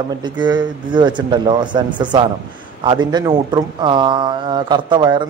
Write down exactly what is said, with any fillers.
automatic ഇത് വെച്ചിട്ടുണ്ടല്ലോ sensor സാധനം, അതിൻ്റെ ന്യൂട്രും കറുത്ത വയർ